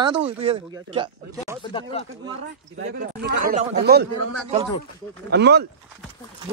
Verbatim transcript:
तू तू ये क्या अनमोल चल अनमोल